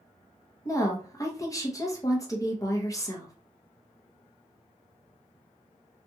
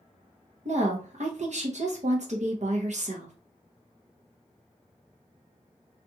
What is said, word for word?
No, I think she just wants to be by herself.